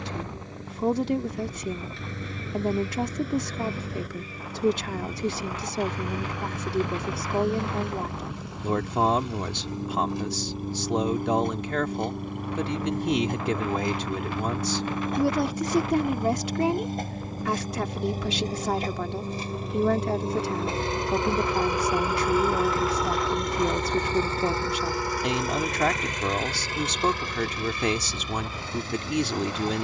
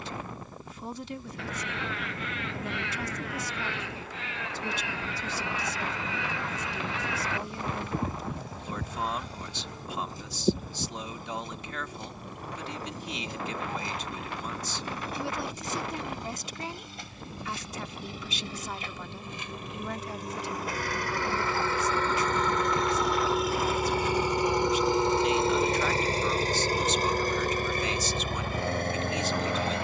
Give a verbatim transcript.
folded it without seeing it, and then entrusted this scrap of paper to a child who seemed to serve him in a capacity both of scullion and rector. Lord Fawn was pompous, slow, dull, and careful, but even he had given way to it at once. "You would like to sit down and rest, Granny?" asked Tephany, pushing aside her bundle. He went out of the town, hoping to find some true mountain stock in the fields which would afford him shelter. An unattractive girl who spoke of her to her face as one who could easily do anything